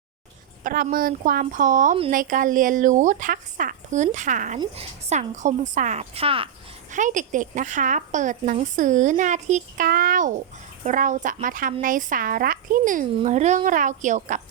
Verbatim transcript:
ประเมินความพร้อมในการเรียนรู้ทักษะพื้นฐานสังคมศาสตร์ค่ะให้เด็กๆนะคะเปิดหนังสือหน้าที่เก้าเราจะมาทำในสาระที่หนึ่งเรื่องราวเกี่ยวกับ